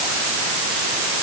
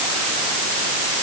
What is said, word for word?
(no speech)